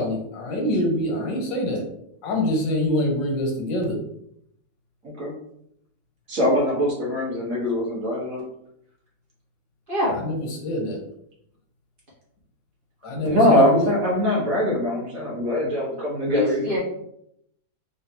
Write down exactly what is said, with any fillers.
I ain't here to be. I ain't say that. I'm just saying you ain't bring us together. Okay. So I wasn't hosting rooms and niggas wasn't joining them? Yeah. I never said that. I never no, said I'm, not, I'm not bragging about it. I'm saying I'm glad y'all was coming together. Yeah.